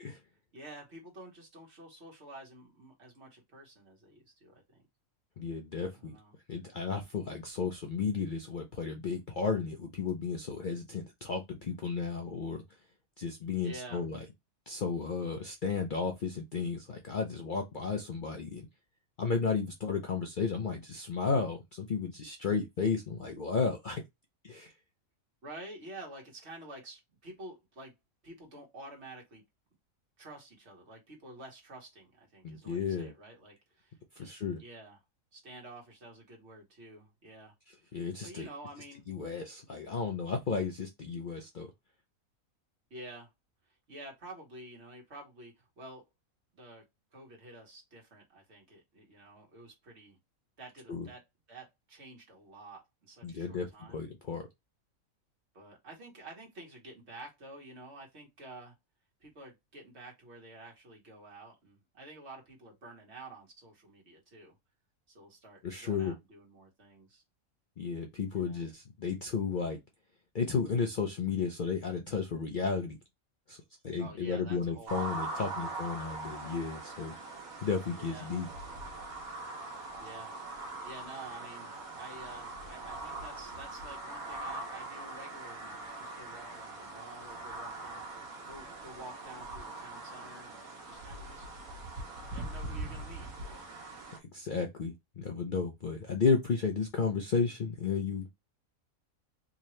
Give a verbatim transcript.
Yeah, people don't just don't show socialize in, as much in person as they used to, I think. Yeah, I don't definitely. know. It, and I feel like social media is what played a big part in it, with people being so hesitant to talk to people now, or just being so Yeah. like so uh standoffish and things. Like I just walk by somebody and I may not even start a conversation. I might just smile. Some people just straight face and I'm like, wow. Like Right? Yeah, like it's kind of like s- people like people don't automatically trust each other. Like people are less trusting, I think is the way to say yeah, it, right? Like for just sure. yeah, standoffish, that was a good word too. Yeah. Yeah, it's But just you the know, I it's just the mean, U S. Like I don't know. I feel like it's just the U S though. yeah. Yeah, probably, you know, you probably well, the COVID hit us different, I think. It, it you know, it was pretty that did a, True. that that changed a lot in such a That short definitely time. played a part. But I think I think things are getting back though, you know. I think uh people are getting back to where they actually go out, and I think a lot of people are burning out on social media too. So they'll start For going out sure. and doing more things. Yeah, people are Yeah. just they too like they too into social media, so they out of touch with reality. So it's like they, Oh they yeah, rather be on that's a their whole phone or talking on the phone all day. Yeah, so it definitely gets yeah. deep. Yeah. Yeah, no, I mean, I uh I, I think that's that's like one thing I, I do regularly is just go walk around, you know. I will go walk down go go walk down through the town center and just kind of just you never know who you're going to meet. Exactly. Never know. But I did appreciate this conversation and you